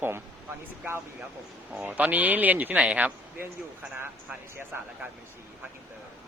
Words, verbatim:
ผมตอนนี้สิบเก้าปีครับผมอ๋อตอนนี้เรียนอยู่ที่ไหนครับเรียนอยู่คณะพาณิชยศาสตร์และการบัญชีภาคอินเตอร์